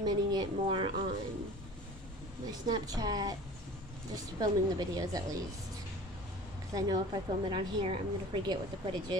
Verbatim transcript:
Implementing it more on my Snapchat, just filming the videos at least. Because I know if I film it on here, I'm going to forget what the footage is.